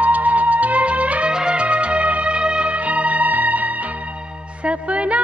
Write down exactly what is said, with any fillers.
सपना